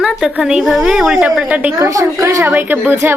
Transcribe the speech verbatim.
না, তখন এইভাবে উল্টাপাল্টা ডেকোরেশন করে সবাইকে বোঝাবো।